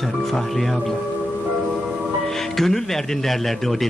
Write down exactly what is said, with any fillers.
Fahriye abla. Gönül verdin derlerdi o deli.